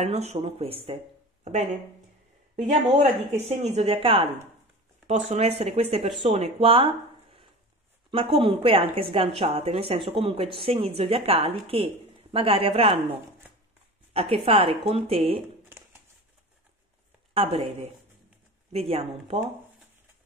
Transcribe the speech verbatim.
non sono queste, va bene? Vediamo ora di che segni zodiacali possono essere queste persone qua, ma comunque anche sganciate, nel senso comunque segni zodiacali che magari avranno a che fare con te a breve. Vediamo un po'.